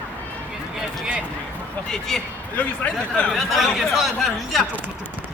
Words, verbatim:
뒤에 뒤에 뒤에 뒤에 여기 사이드 여기 사이드 윤지야